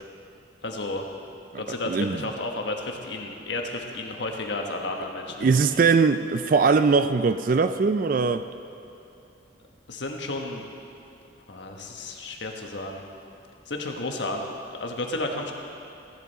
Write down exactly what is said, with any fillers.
Also Gott sei Dank tritt nicht oft auf, aber er trifft ihn, er trifft ihn häufiger als alle anderen Menschen. Ist es denn vor allem noch ein Godzilla-Film, oder? Es sind schon, ah, das ist schwer zu sagen, es sind schon große, also Godzilla kam